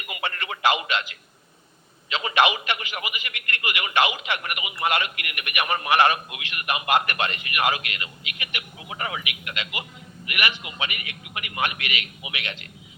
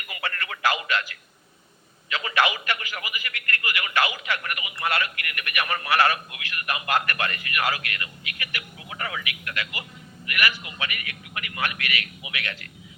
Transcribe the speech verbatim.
কোম্পানির উপর ডাউট আছে, যখন ডাউট থাকবে তখন তো সে বিক্রি করবে, যখন ডাউট থাকবে না তখন মাল আরো কিনে নেবে, যে আমার মাল আরো ভবিষ্যতে দাম বাড়তে পারে সেই জন্য আরো কিনে নেবো। এই ক্ষেত্রে প্রমোটার হোল্ডিংটা দেখো রিলায়েন্স কোম্পানির একটুখানি মাল বেড়ে কমে গেছে,